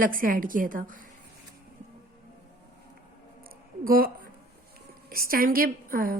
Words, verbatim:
अलग से ऐड किया था। गो इस टाइम के